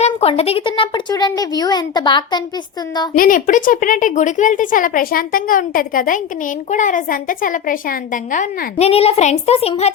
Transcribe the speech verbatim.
మనం కొండ దిగుతున్నప్పుడు చూడండి వ్యూ ఎంత బాగా కనిపిస్తుందో. నేను ఎప్పుడు చెప్పినట్టు గుడికి వెళ్తే చాలా ప్రశాంతంగా ఉంటది కదా, ఇంక నేను కూడా ఆ రోజు అంతా చాలా ప్రశాంతంగా ఉన్నాను. నేను ఇలా ఫ్రెండ్స్ తో సింహ